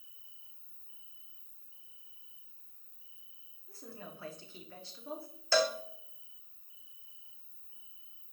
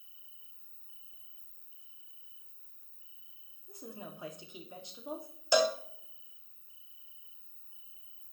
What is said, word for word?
This is no place to keep vegetables.